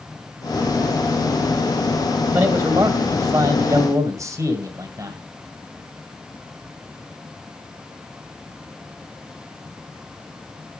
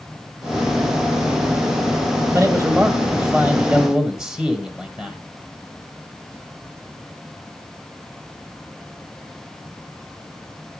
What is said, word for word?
But it was remarkable to find a young woman seeing it like that.